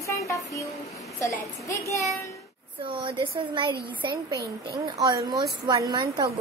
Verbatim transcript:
in front of you. So let's begin. So this was my recent painting almost one month ago.